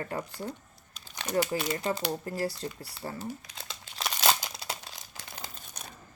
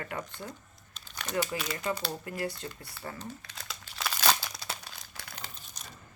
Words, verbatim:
Tops. ఇది ఒక year top open చేసి చూపిస్తాను.